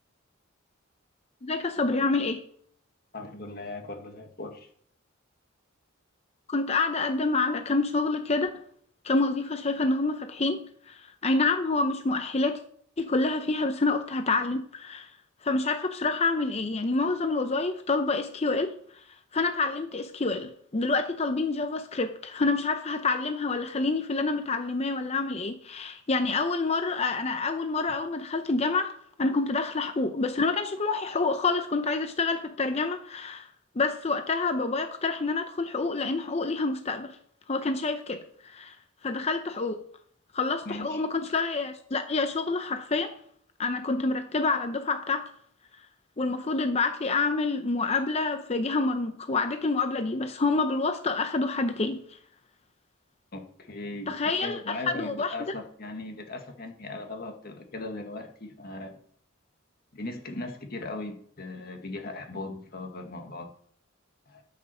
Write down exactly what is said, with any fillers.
ازيك يا صبري؟ عامل ايه؟ الحمد لله كله زي الفل. كنت قاعدة اقدم على كام شغل كده، كام وظيفة شايفة ان هم فاتحين. اي نعم، هو مش مؤهلاتي كلها فيها، بس انا قلت هتعلم. فمش عارفة بصراحة اعمل ايه. يعني معظم الوظايف طالبة اس كيو ال، فانا اتعلمت اس كيو ال. دلوقتي طالبين جافا سكريبت، فانا مش عارفة هتعلمها ولا خليني في اللي انا متعلماه ولا اعمل ايه. يعني اول مرة انا اول مرة اول ما دخلت الجامعة انا كنت داخلة حقوق، بس انا ما كانش طموحي حقوق خالص، كنت عايزة اشتغل في الترجمة. بس وقتها بابايا اقترح ان انا ادخل حقوق لان حقوق ليها مستقبل. هو كان شايف كده، فدخلت حقوق. خلصت حقوق ما ماشي. كنتش لاقي لا يا شغل حرفيا. انا كنت مرتبة على الدفعة بتاعتي، والمفروض اتبعت لي اعمل مقابلة في جهة مرموقة، وعديت المقابلة دي بس هما بالواسطة اخدوا حد تاني. اوكي، تخيل، اخدوا والله واحدة. للأسف يعني للأسف يعني هي أغلبها بتبقى كده دلوقتي. ف دي ناس ناس كتير قوي بت- بيجيلها إحباط بسبب الموضوع ده.